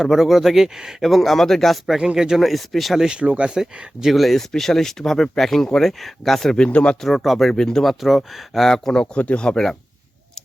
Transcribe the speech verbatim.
সরবরাহ করে থাকি এবং আমাদের গাছ প্যাকিংয়ের জন্য স্পেশালিস্ট লোক আছে যেগুলো স্পেশালিস্টভাবে প্যাকিং করে গাছের বিন্দুমাত্র টবের বিন্দুমাত্র কোনো ক্ষতি হবে না।